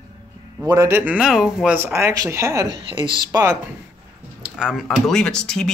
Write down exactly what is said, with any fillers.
What I didn't know was I actually had a spot, um, I believe it's T B